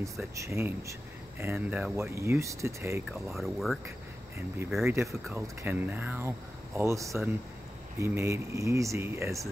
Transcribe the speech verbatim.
that change, and uh, what used to take a lot of work and be very difficult can now all of a sudden be made easy as the